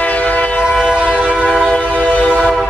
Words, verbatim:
(no speech)